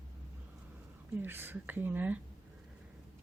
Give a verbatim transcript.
Bir sık iğne